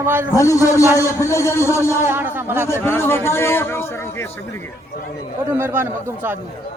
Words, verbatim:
खाली जोड़ी आई है पिल्ले जरी जोड़ी आया आड़ा सा मला के कुठून मेहरबान मखदूम साहब